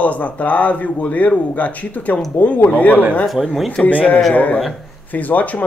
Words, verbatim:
bolas na trave, o goleiro, o Gatito, que é um bom goleiro, bom goleiro. né? Foi muito fez, bem é, no jogo, né? Fez ótima